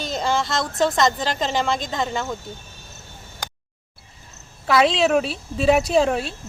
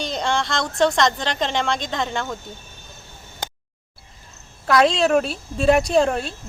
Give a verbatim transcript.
हा उत्सव साजरा करण्यामागे धारणा होती? काळी येरोडी, दिराची येरोळी,